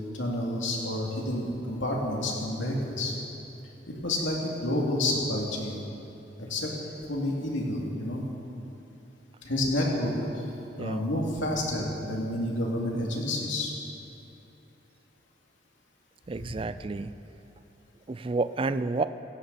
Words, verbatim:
tunnels or hidden compartments in vehicles. It was like a global supply chain, except fully illegal, you know. His network uh, Yeah. moved faster than many government agencies. Exactly. Wha- and what